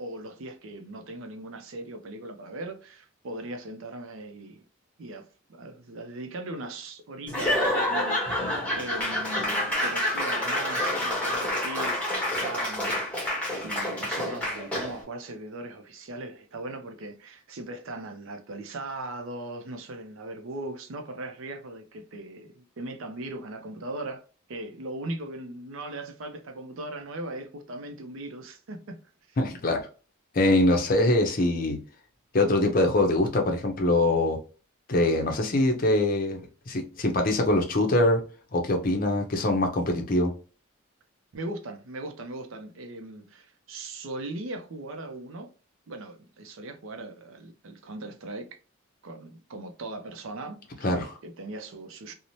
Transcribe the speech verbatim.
o los días que no tengo ninguna serie o película para ver, podría sentarme y, y a, a, a dedicarle unas horitas. Jugar servidores oficiales está bueno porque siempre están actualizados, no suelen haber bugs, no corres riesgo de que te, te metan virus en la computadora, que lo único que no le hace falta a esta computadora nueva es justamente un virus. Claro. Eh, no sé si qué otro tipo de juego te gusta, por ejemplo, te, no sé si te si, simpatiza con los shooters o qué opinas, que son más competitivos. Me gustan, me gustan, me gustan. Em, solía jugar a uno, bueno, eh, solía jugar al, al Counter-Strike con, como toda persona Claro. que tenía su, su